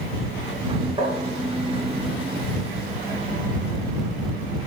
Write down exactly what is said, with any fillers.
(no speech)